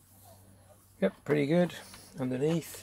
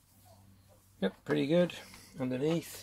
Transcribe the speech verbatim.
Yep, pretty good underneath.